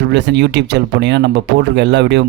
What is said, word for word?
triple S in YouTube channel போனீங்கன்னா நம்ம போட்டிருக்க எல்லா வீடியோ